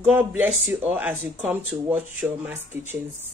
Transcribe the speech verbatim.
God bless you all as you come to watch Chioma's Kitchens.